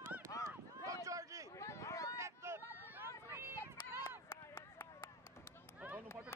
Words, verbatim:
Go, Georgie! Oh, no,